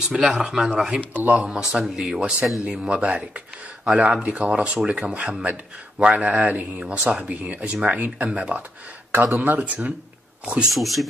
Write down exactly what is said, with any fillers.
Bismillahirrahmanirrahim. Allahumma salli wa sallim wa barik ala abdika ve rasulika Muhammed ve ala alihi ve sahbihi ecma'in, emme ba'd. Kadınlar üçün xüsusi bir